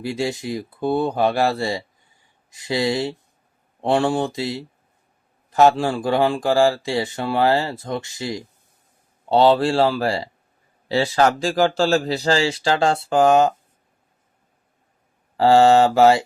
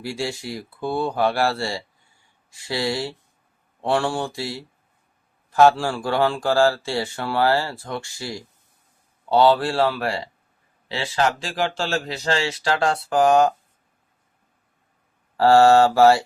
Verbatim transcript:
বিদেশি খুহগাজে সেই অনুমতি ফাদনুন গ্রহণ করার তে সময় ঝকসি অবিলম্বে এর শাব্দিক অর্থ হলো ভিসা স্ট্যাটাস পাওয়া বা